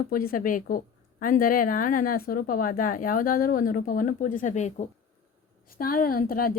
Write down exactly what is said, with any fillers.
ಪೂಜಿಸಬೇಕು. ಅಂದರೆ ನಾರಾಯಣನ ಸ್ವರೂಪವಾದ ಯಾವುದಾದರೂ ಒಂದು ರೂಪವನ್ನು ಪೂಜಿಸಬೇಕು. ಸ್ನಾನದ ನಂತರ